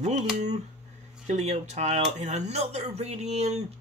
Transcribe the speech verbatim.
Wooloo, Helioptile, and another Radiant